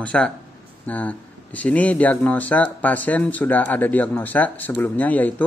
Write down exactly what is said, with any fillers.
Diagnosa. Nah, di sini diagnosa pasien sudah ada diagnosa sebelumnya yaitu